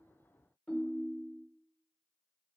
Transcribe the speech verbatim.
(no speech)